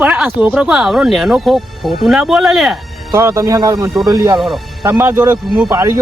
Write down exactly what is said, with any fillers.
પણ આ છોકરો કોઈ આવડો નેનો ખોટું ના બોલે લે. તો તમે હંગાલ મને ટોટલી આલો તમારા જોડે હું પાડી